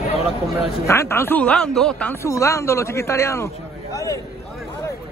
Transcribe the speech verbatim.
Están, están sudando, están sudando los chiquitarianos.